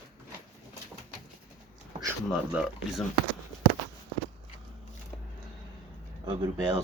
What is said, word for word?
Şunlar da bizim öbür beyaz